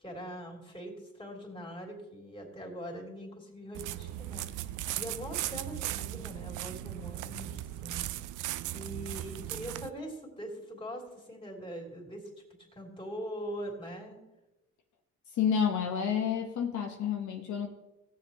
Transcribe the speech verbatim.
que era um feito extraordinário que até agora ninguém conseguiu repetir, né? E algumas cenas de cima, né? Alguns momentos. E queria saber se, se tu gosta, assim, de, de, desse tipo de cantor, né? Sim, não, ela é fantástica, realmente. Eu não